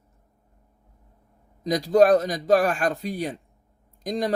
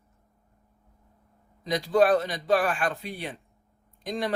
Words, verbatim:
نتبعه نتبعها حرفيا، إنما